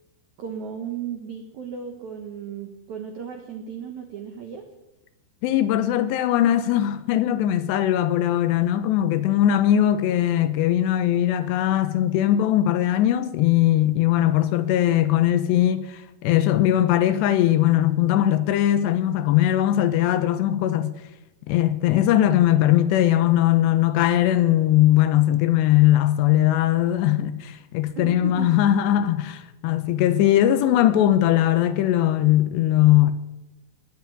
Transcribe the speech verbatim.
como un vínculo con, con otros argentinos no tienes allá. Sí, por suerte, bueno, eso es lo que me salva por ahora, ¿no? Como que tengo un amigo que, que vino a vivir acá hace un tiempo, un par de años, y, y bueno, por suerte con él sí, eh, yo vivo en pareja y bueno, nos juntamos los tres, salimos a comer, vamos al teatro, hacemos cosas. Este, eso es lo que me permite, digamos, no, no, no caer en, bueno, sentirme en la soledad extrema. Así que sí, ese es un buen punto, la verdad que lo, lo